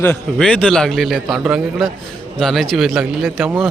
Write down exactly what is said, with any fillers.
वेध लागलेले आहेत, पांडुरंगाकडे जाण्याची वेध लागलेली आहे. त्यामुळं